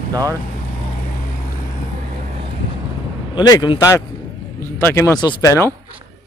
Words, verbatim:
Da hora. Ô, Leico, não tá, não tá queimando seus pés, não?